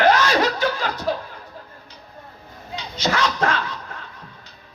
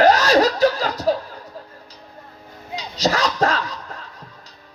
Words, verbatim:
এই হুজুর করছো সাবধান